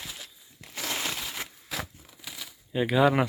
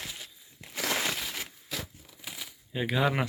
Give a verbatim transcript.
Як гарно